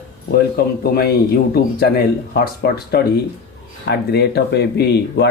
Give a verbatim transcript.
Welcome to my YouTube channel Hotspot Study at the rate of A P